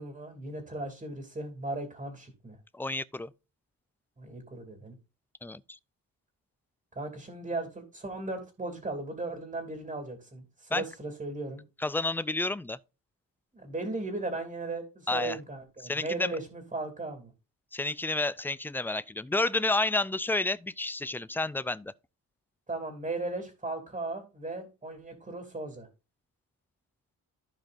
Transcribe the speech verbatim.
Sonra yine tıraşçı birisi. Marek Hamšík mi? Onyekuru. Onyekuru dedin. Evet. Kanka şimdi diğer tur son dört futbolcu kaldı. Bu dördünden birini alacaksın. Sıra Ben sıra söylüyorum. kazananı biliyorum da. Belli gibi de ben yine de sorayım Aynen. kanka. Seninki de Neves mi Falcao mu? Seninkini ve seninkini de merak ediyorum. Dördünü aynı anda söyle. Bir kişi seçelim. Sen de ben de. Tamam. Meireles, Falcao ve Onyekuru Souza.